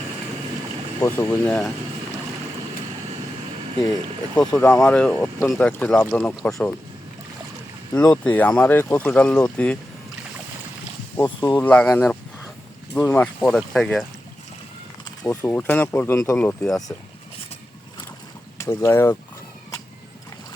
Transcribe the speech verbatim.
কচু কিনে কি কচুটা আমার অত্যন্ত একটি লাভজনক ফসল। লতি আমার এই কচুটার লতি কচু লাগানোর দুই মাস পরের থেকে কচু উঠানো পর্যন্ত লতি আছে। তো যাই হোক